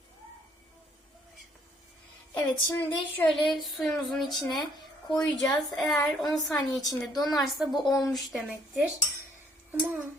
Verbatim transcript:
Evet, şimdi şöyle suyumuzun içine koyacağız. Eğer on saniye içinde donarsa bu olmuş demektir. Ama